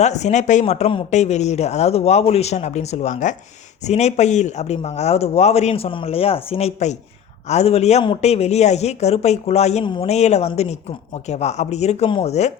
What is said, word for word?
சினைப்பை மற்றும் முட்டை வெளியீடு, அதாவது ஓவுலேஷன் அப்படின்னு சொல்லுவாங்க. சினைப்பையில் அப்படிம்பாங்க, அதாவது ஓவரின்னு சொன்னோம் இல்லையா, சினைப்பை அது வழியாக முட்டை வெளியாகி கருப்பை குழாயின் முனையில் வந்து நிற்கும். ஓகேவா? அப்படி இருக்கும்போது